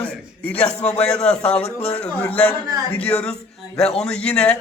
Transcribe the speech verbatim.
İlyas Baba'ya da sağlıklı ömürler diliyoruz ve onu yine